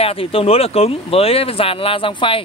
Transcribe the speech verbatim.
Thì tương đối là cứng với dàn la răng phay.